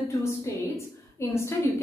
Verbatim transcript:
two states. Instead, you